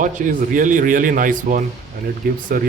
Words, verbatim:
Watch is really really nice one, and it gives a